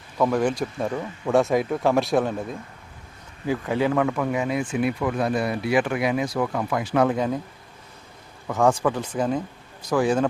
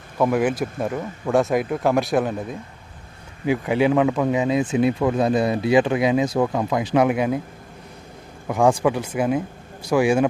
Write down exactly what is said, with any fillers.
తొంభై వేలు చెప్తున్నారు. ఉడా సైటు కమర్షియల్ అండి. అది మీకు కళ్యాణ మండపం కానీ, సినీ ఫోర్ థియేటర్ కానీ, సో ఫంక్షన్ హాల్ కానీ, హాస్పిటల్స్ కానీ, సో ఏదైనా